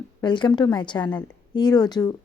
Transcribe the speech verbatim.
Welcome to my channel. ఈరోజు